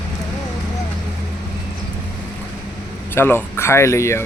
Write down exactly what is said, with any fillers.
ચાલો ખાઈ લઈએ.